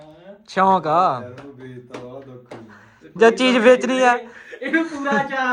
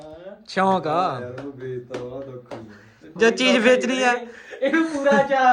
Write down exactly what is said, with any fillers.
ਸ਼ੌਂਕ ਆ ਜੇ ਚੀਜ਼ ਵੇਚਣੀ ਆ ਇਹਨੂੰ ਪੂਰਾ ਚਾਹ